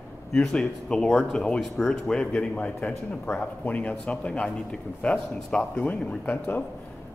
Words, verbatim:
Usually it's the Lord's, the Holy Spirit's way of getting my attention and perhaps pointing out something I need to confess and stop doing and repent of.